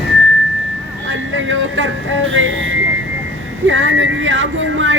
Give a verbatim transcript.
അല്ലയോ കർത്താവേ, ഞാനൊരു യാഗവുമായി